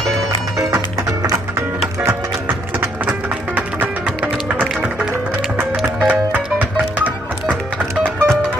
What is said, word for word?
(no speech)